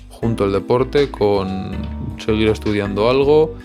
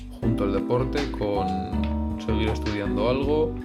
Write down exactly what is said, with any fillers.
junto al deporte con seguir estudiando algo